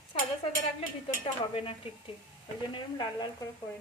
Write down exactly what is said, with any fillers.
সাদা সাদা রাখলে ভিতরটা হবে না ঠিক ঠিক, ওই জন্য এরকম লাল লাল করে করে